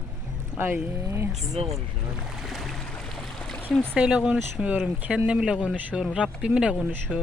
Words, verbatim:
Ay. Kimle konuşuyorsun? Kimseyle konuşmuyorum. Kendimle konuşuyorum. Rabbimle konuşuyorum.